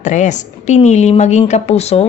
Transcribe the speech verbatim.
Tres, pinili maging kapuso